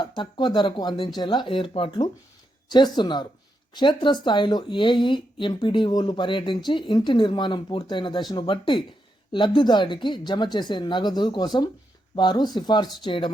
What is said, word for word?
తక్కువ ధరకు అందించేలా ఏర్పాట్లు చేస్తున్నారు. క్షేత్రస్థాయిలో ఏఈ, ఎంపీడీఓలు పర్యటించి ఇంటి నిర్మాణం పూర్తయిన దశను బట్టి లబ్ధిదారుడికి జమ చేసే నగదు కోసం వారు సిఫార్సు చేయడం